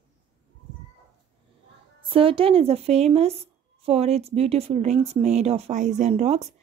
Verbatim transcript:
Certain is famous for its beautiful rings made of ice and rocks.